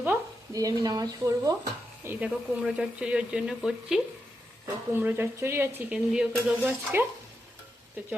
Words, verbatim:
দিয়ে আমি নামাজ পড়বো। এই দেখো কুমড়ো চচ্চড়ি ওর জন্য করছি, তো কুমড়ো চচ্চড়ি আর চিকেন দিয়ে ওকে দেবো আজকে। তো